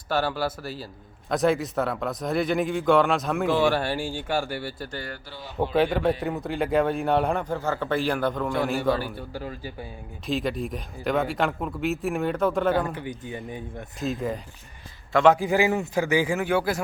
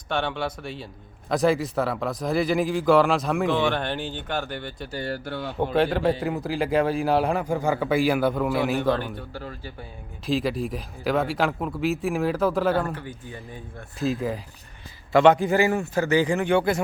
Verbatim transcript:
ਸਤਾਰਾਂ ਪਲੱਸ ਦੇਈ ਜਾਂਦੀ ਹੈ। ਅੱਛਾ ਇਤੀ ਸਤਾਰਾਂ ਪਲੱਸ ਹਜੇ ਜਾਨੀ ਕਿ ਵੀ ਗੌਰ ਨਾਲ ਸਾਹਮਣੇ ਨਹੀਂ ਗੌਰ ਹੈ ਨਹੀਂ ਜੀ ਘਰ ਦੇ ਵਿੱਚ ਤੇ ਇਧਰ ਓਕੇ ਇਧਰ ਬੈਟਰੀ ਮੁਤਰੀ ਲੱਗਿਆ ਵਾ ਜੀ ਨਾਲ ਹਨਾ ਫਿਰ ਫਰਕ ਪਈ ਜਾਂਦਾ ਫਿਰ ਉਵੇਂ ਨਹੀਂ ਗੌਰ ਹੁੰਦੀ ਉਧਰ ਉਲਝੇ ਪਏ ਆਂਗੇ। ਠੀਕ ਹੈ ਠੀਕ ਹੈ ਤੇ ਬਾਕੀ ਕਣਕ ਕੁਣਕ ਬੀਜ ਤੀ ਨਵੇੜ ਤਾਂ ਉਧਰ ਲਗਾ ਕਣਕ ਬੀਜੀ ਜਾਂਦੇ ਜੀ ਬਸ। ਠੀਕ ਹੈ ਤਾਂ ਬਾਕੀ ਫਿਰ ਇਹਨੂੰ ਫਿਰ ਦੇਖ ਇਹਨੂੰ ਜੋ ਕਿ